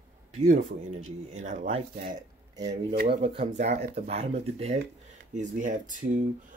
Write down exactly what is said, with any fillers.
Beautiful energy, and I like that. And you know what? What comes out at the bottom of the deck is we have two